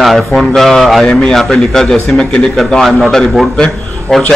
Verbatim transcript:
iPhone का I M E यहाँ पे लिखा, जैसे मैं क्लिक करता हूँ I am not a report पे और